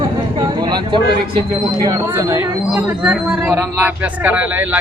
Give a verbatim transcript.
मुलांच्या परीक्षेची मोठी अडचण आहे. पोरांना अभ्यास करायला